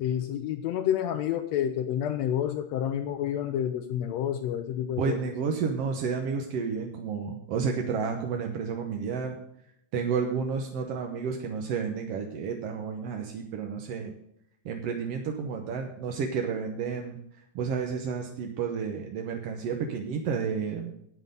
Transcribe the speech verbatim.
Sí, sí. ¿Y tú no tienes amigos que, que tengan negocios, que ahora mismo vivan de, de sus negocios, ese tipo de Pues cosas? negocios, no sé, amigos que viven como, o sea, que trabajan como en la empresa familiar. Tengo algunos no tan amigos que no se venden galletas o vainas así, pero no sé, emprendimiento como tal, no sé, que revenden, vos sabes, esas tipos de, de mercancía pequeñita, de,